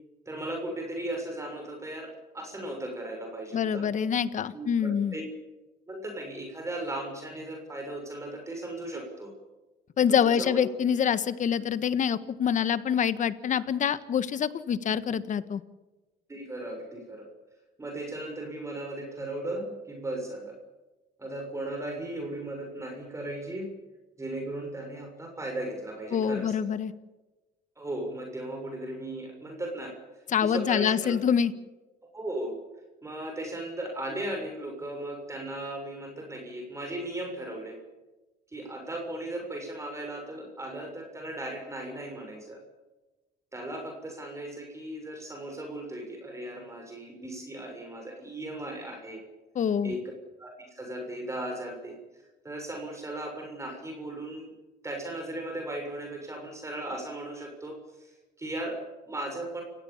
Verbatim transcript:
तर मला कुठेतरी असं जाणवत होतं, यार असं नव्हतं करायला पाहिजे होतं. बरोबर आहे, नाही का? हं, हं. प्रत्येक म्हणतात ना, की एखाद्या लांबच्याने जर फायदा उचलला तर ते समजू शकतो. पण पण जर जवळच्या जवळ व्यक्तीने जर असं केलं, तर ते नाही का खूप मनाला पण वाईट वाटतं आणि आपण त्या गोष्टीचा खूप विचार करत राहतो. अगदी खरं, अगदी खरं. मग त्याच्यानंतर मी मनामध्ये ठरवलं, की बस झालं. आता कोणालाही एवढी मदत नाही करायची, जेणेकरून त्याने आपला फायदा घेतला पाहिजे हो, खरंच. बरोबर आहे. हो, मग तेव्हा कुठेतरी मी म्हणतात ना, की सावध झाला स्वतःनेच असेल तुम्ही. हो. मग त्याच्यानंतर आले अनेक लोकं, मग त्यांना मी म्हणतात ना, की एक माझे नियम ठरवले, की आता कोणी जर पैसे मागायला तर आलं, तर त्याला डायरेक्ट नाही, नाही म्हणायचं. त्याला फक्त सांगायचं, की जर समोरचा बोलतोय, की "अरे यार, माझी व्ही आहे, माझा ई-एम-आय आहे. हो. एक वीस हजार दे, दहा हजार दे." तर समोरच्याला आपण नाही बोलून त्याच्या नजरेमध्ये वाईट होण्यापेक्षा आपण सरळ असं म्हणू शकतो, की "यार, माझं पण